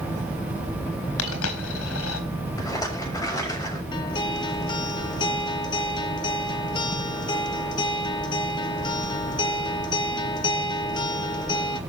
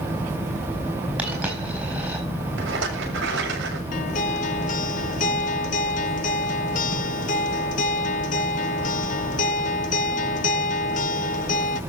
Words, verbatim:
(no speech)